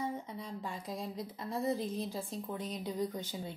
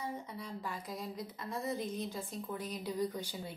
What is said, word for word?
And I'm back again with another really interesting coding interview question.